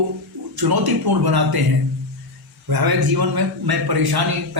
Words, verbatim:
चुनौतीपूर्ण बनाते हैं। वैवाहिक जीवन में में परेशानी